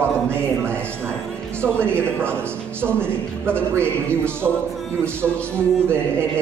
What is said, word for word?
The man last night. So many of the brothers, so many. Brother Greg, you were so you were so smooth and, and